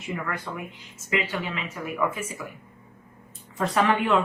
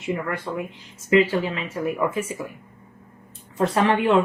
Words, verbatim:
universally, spiritually, mentally, or physically. For some of you, or